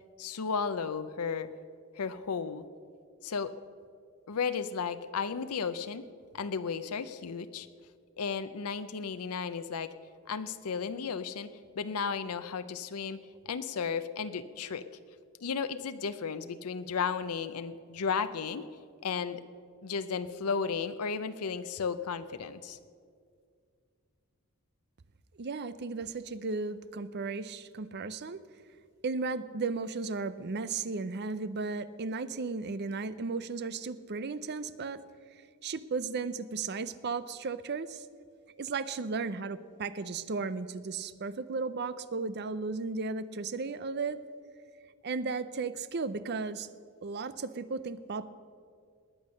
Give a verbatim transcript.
swallow her her whole. So red is like I am the ocean and the waves are huge. And nineteen eighty-nine is like I'm still in the ocean, but now I know how to swim and surf and do trick. You know, it's a difference between drowning and dragging and just then floating or even feeling so confident. Yeah, I think that's such a good comparison. Comparison. In red, the emotions are messy and heavy, but in nineteen eighty-nine, emotions are still pretty intense, but she puts them to precise pop structures. It's like she learned how to package a storm into this perfect little box, but without losing the electricity of it. And that takes skill because lots of people think pop